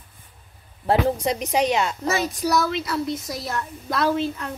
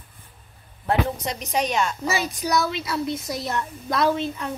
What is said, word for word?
Banog sa Bisaya. No, oh. It's lawin ang Bisaya. Lawin ang